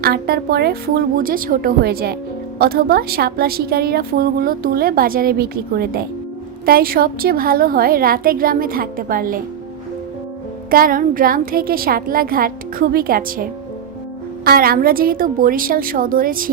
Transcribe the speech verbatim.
আটটার পরে ফুল বুঝে ছোট হয়ে যায় অথবা শাপলা শিকারীরা ফুলগুলো তুলে বাজারে বিক্রি করে দেয়। তাই সবচেয়ে ভালো হয় রাতে গ্রামে থাকতে পারলে, কারণ গ্রাম থেকে শাটলা ঘাট খুবই কাছে। আর আমরা যেহেতু বরিশাল সদরে